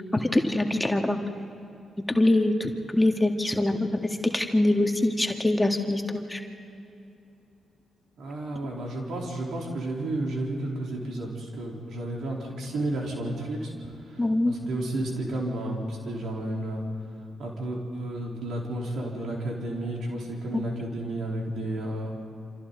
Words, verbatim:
En fait, il habite là-bas. Et tous les, tous, tous les élèves qui sont là-bas, bah, c'est des criminels aussi. Chacun, il a son histoire. Ah ouais, bah je pense, je pense que j'ai vu, j'ai vu quelques épisodes parce que j'avais vu un truc similaire sur Netflix. Bah, Mhm. c'était aussi, c'était comme, un- c'était genre une, euh, un peu euh, de l'atmosphère de l'académie, tu vois, c'est comme une académie avec des, euh,